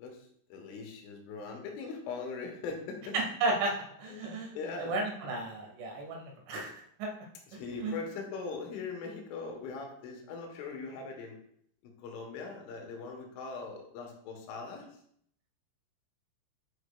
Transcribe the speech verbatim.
Looks delicious, bro. I'm getting hungry. I Yeah. want empanada. Yeah, I want empanada. See, for example, here in Mexico, we have this. I'm not sure you have it in in Colombia, the, the one we call las posadas.